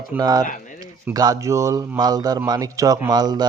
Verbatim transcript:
আপনার গাজল, মালদার মানিকচক, মালদা